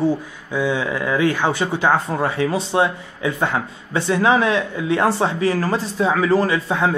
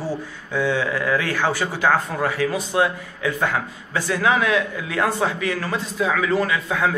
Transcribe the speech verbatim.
ريحه وشكو تعفن راح يمصه الفحم. بس هنا اللي انصح به انه ما تستعملون الفحم